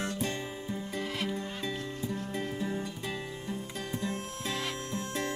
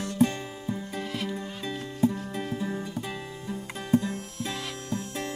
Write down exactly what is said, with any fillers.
(no speech)